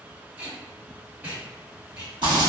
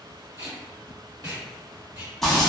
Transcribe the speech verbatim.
(no speech)